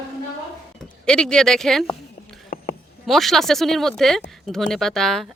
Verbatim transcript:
এদিক দিয়ে দেখেন মশলা সেচুনির মধ্যে ধনে পাতা